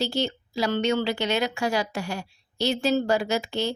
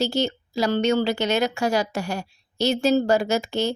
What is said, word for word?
व्यक्ति की लंबी उम्र के लिए रखा जाता है। इस दिन बरगद के